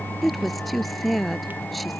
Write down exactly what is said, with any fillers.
It was too sad, she